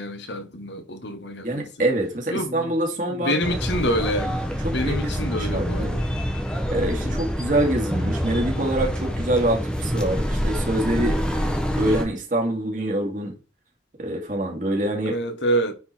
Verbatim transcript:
yani şartında o duruma gelmesi. Yani evet. Mesela Yok, İstanbul'da sonbahar... Benim için de öyle yani. Çok benim için de öyle. Ee, işte çok güzel yazılmış. Melodik olarak çok güzel bir altyapısı var. İşte sözleri böyle hani İstanbul bugün yorgun e, falan. Böyle hani... Evet evet.